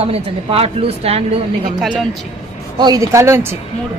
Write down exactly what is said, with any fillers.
గమనించండి, పాటలు స్టాండ్లు అన్ని. కలోంచి, ఓ ఇది కలోంచి మూడు